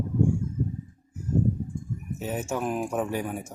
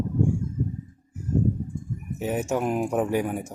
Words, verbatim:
Kaya ito ang problema nito.